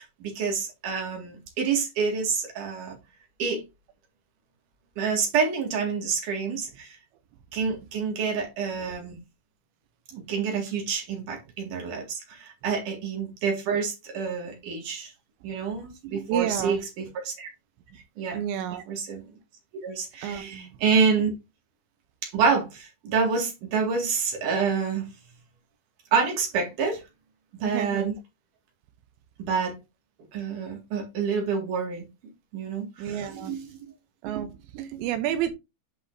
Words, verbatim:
because um, it is it is uh, it uh, spending time in the screens can can get um, can get a huge impact in their lives, uh, in the first uh, age, you know, before Yeah, six, before seven, yeah, yeah. before seven years. Um, And wow, that was that was uh, unexpected, but but uh, a, a little bit worried, you know. yeah. Um, yeah, maybe